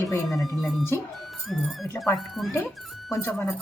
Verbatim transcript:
అయిపోయిందన్నట్టు ఇలా నుంచి ఇట్లా పట్టుకుంటే కొంచెం మనకు